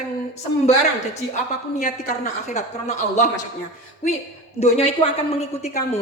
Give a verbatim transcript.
sembarang. Jadi apapun niati karena akhirat, karena Allah maksudnya. Kuwi donya itu akan mengikuti kamu.